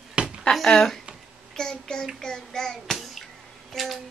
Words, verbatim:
Uh-oh.